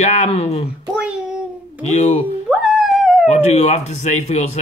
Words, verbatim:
Jam. Boing, boing, you. What do you have to say for yourself?